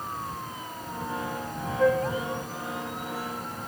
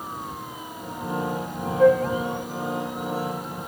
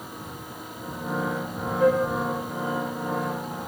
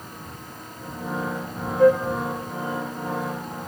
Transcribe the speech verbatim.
(no speech)